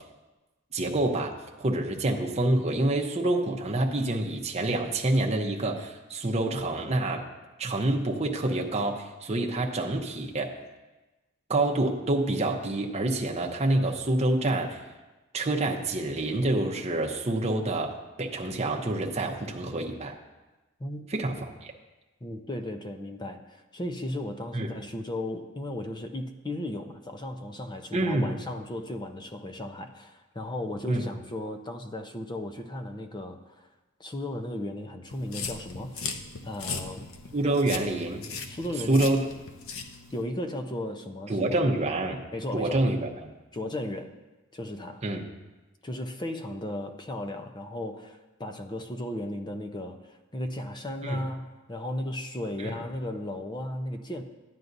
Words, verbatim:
结构吧，或者是建筑风格。因为苏州古城它毕竟以前两千年的一个苏州城，那城不会特别高，所以它整体高度都比较低，而且呢，它那个苏州站车站紧邻就是苏州的北城墙，就是在护城河以外，非常方便。嗯，对对对，明白。所以其实我当时在嗯苏州，因为我就是一一日游嘛，早上从上海出发，晚嗯上坐最晚的车回上海。然后我就是想嗯，说，当时在苏州，我去看了那个苏州的那个园林，很出名的叫什么？呃，苏州园林，苏州园林苏州有一个叫做什么什么？卓正园，没错没卓正错，园，拙政园就是它，嗯就是非常的漂亮，然后把整个苏州园林的那个那个假山呐、嗯然后那个水呀、那个嗯楼啊，那个建